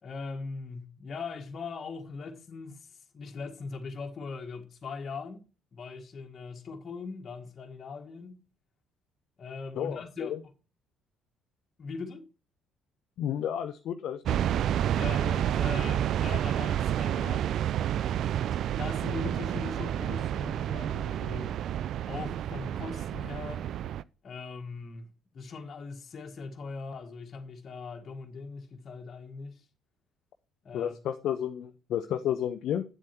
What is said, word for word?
Ähm, ja, ich war auch letztens, nicht letztens, aber ich war vor, glaube zwei Jahren, war ich in äh, Stockholm, da in Skandinavien. Ähm, und das Oh, ist ja, schön. wie bitte? Ja, alles gut, alles gut. Ja, und ähm, ja, da war es halt, ja, es sind die Unterschiede schon groß, sag ich mal. Also auch vom Kosten her. Ähm, das ist schon alles sehr, sehr teuer. Also ich habe mich da dumm und dämlich gezahlt eigentlich. Ähm, Was kostet da so ein, was kostet da so ein Bier?